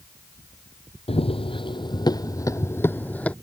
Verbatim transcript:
(no speech)